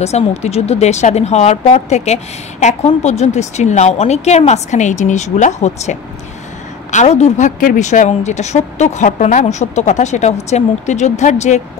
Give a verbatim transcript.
মুক্তিযুদ্ধ দেশ স্বাধীন হওয়ার পর থেকে এখন পর্যন্ত স্টিল নাও অনেকের মাঝখানে এই জিনিসগুলা হচ্ছে। আরও দুর্ভাগ্যের বিষয় এবং যেটা সত্য ঘটনা এবং সত্য কথা, সেটা হচ্ছে মুক্তিযোদ্ধার যে